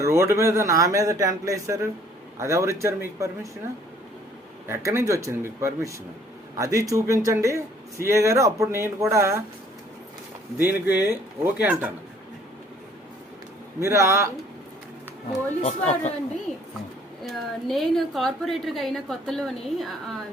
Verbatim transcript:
Road మీద నా మీద టెంట్లు వేస్తారు, అది ఎవరు ఇచ్చారు మీకు పర్మిషన్? ఎక్కడి నుంచి వచ్చింది మీకు పర్మిషన్? అది చూపించండి సిఏ గారు, అప్పుడు నేను కూడా దీనికి ఓకే అంటాను. మీరు పోలీస్ వారు అండి, నేను కార్పొరేటర్గా అయిన కొత్తలోని